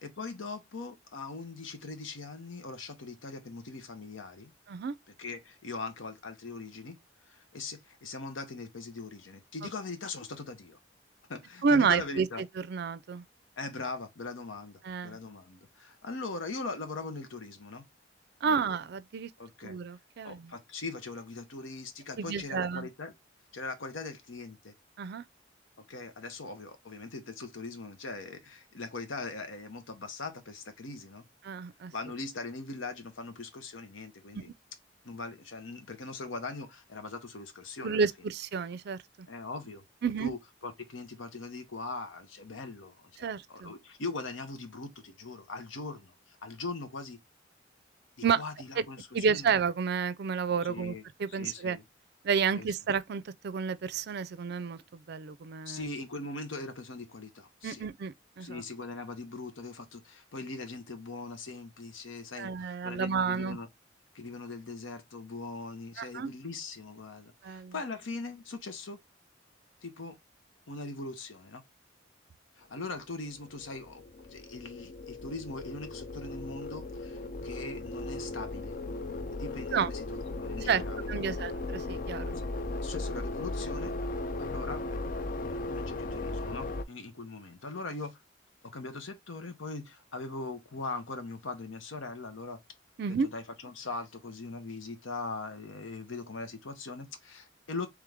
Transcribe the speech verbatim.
E poi dopo, a undici, tredici anni, ho lasciato l'Italia per motivi familiari, Ah-ah. perché io ho anche ho al altre origini, e si e siamo andati nel paese di origine. Ti dico la verità, sono stato da Dio. Come Ti dico mai la poi sei verità. tornato? Eh brava, bella domanda, Eh. bella domanda. Allora, io la lavoravo nel turismo, no, Ah, io okay. addirittura, Ho okay. fa sì, facevo la guida E turistica, e ti poi c'era la piaceva? qualità c'era la qualità del cliente. Ah-ah. Okay, adesso ovvio ovviamente il terzo il turismo non c'è, e la qualità è è molto abbassata per 'sta crisi, no, Ah, vanno lì, stare nei villaggi, non fanno più escursioni, niente, quindi Mh-mh. non vale cioè, n perché il nostro guadagno era basato sulle escursioni Sulle alla fine. escursioni, certo. Eh, ovvio, che Mh-mh. tu porti i clienti particolari di qua, cioè bello, cioè Certo. io guadagnavo di brutto, ti giuro, al giorno, al giorno quasi di Ma qua, di là, e con e ti escursioni di piaceva come come lavoro comunque? sì, Perché io sì, penso che, sì. vedi, Sì, anche stare sì. a contatto con le persone secondo me è molto bello come Sì, in quel momento era persona di qualità, Mh, sì. mh, mh, Sì, si esatto. guadagnava di brutto, avevo fatto poi lì la gente è buona, semplice, sai, Eh, quella alla gente che mano. vivono che vivono del deserto, buoni, cioè è Ah-ah. bellissimo, guarda. Poi Bello. alla fine è successo tipo una rivoluzione, no, allora il turismo tu sai, o cioè il il turismo è l'unico settore nel mondo che non è stabile, dipende No, dalle situazioni in certo, generale. cambia sempre, sì, chiaro. Sì, è successa la rivoluzione, allora non c'è più turismo, no, in in quel momento. Allora io ho cambiato settore, poi avevo qua ancora mio padre e mia sorella, allora ho detto: Mh-mh. "Dai, faccio un salto così, una visita e e vedo com'è la situazione." E l'ho